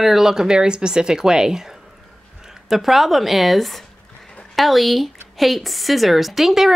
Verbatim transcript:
her to look a very specific way. The problem is Ellie hates scissors. I think they